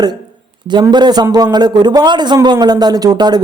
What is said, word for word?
ജമ്പറ് സംഭവങ്ങൾ ഒരുപാട് സംഭവങ്ങൾ എന്തായാലും ചൂട്ടാട്